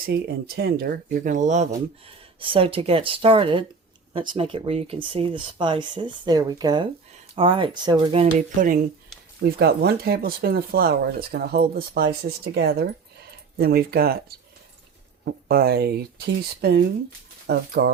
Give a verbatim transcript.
and tender. You're going to love them. So to get started, let's make it where you can see the spices. There we go. All right, so we're going to be putting, we've got one tablespoon of flour that's going to hold the spices together. Then we've got a teaspoon of garlic